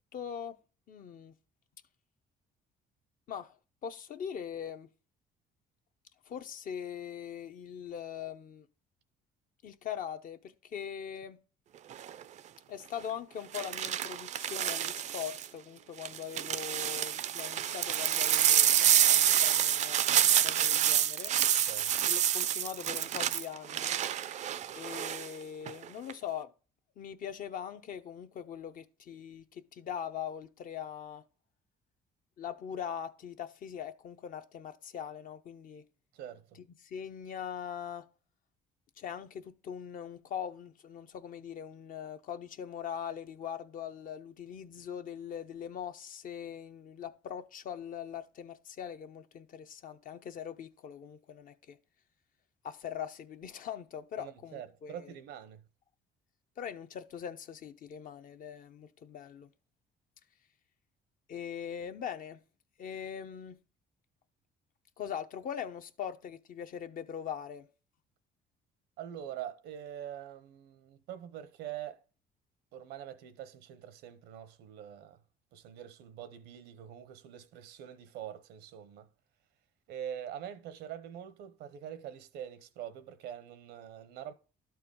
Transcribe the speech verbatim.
To- mm, ma posso dire forse il, ehm, il karate, perché è stato anche un po' la mia introduzione agli sport, comunque quando avevo, l'ho iniziato quando avevo sei anni, poi una cosa del genere, e l'ho continuato per un po' di anni. E non lo so, mi piaceva anche comunque quello che ti, che ti dava, oltre a la pura attività fisica, è comunque un'arte marziale, no? Quindi Certo. ti insegna, c'è anche tutto un, un co- un- non so come dire, un eh, codice morale riguardo all'utilizzo del- delle mosse, in- l'approccio al- all'arte marziale che è molto interessante, anche se ero piccolo, comunque non è che afferrassi più di tanto, però No, certo, però ti comunque, rimane. però in un certo senso sì, ti rimane ed è molto bello. E bene, ehm, cos'altro? Qual è uno sport che ti piacerebbe provare? Allora, ehm, proprio perché ormai la mia attività si incentra sempre, no, sul, possiamo dire, sul bodybuilding o comunque sull'espressione di forza, insomma. Eh, a me piacerebbe molto praticare calisthenics proprio perché non, eh, una roba